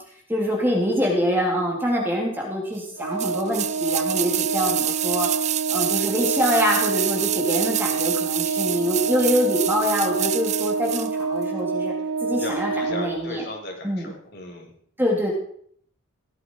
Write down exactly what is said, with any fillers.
就是说可以理解别人，嗯，站在别人的角度去想很多问题，然后也许这样怎么说，嗯，就是微笑呀，或者说就给别人的感觉可能是你又又有礼貌呀。我觉得就是说在这种场合的时候，其实自己想要展的那一面，嗯，嗯，对对。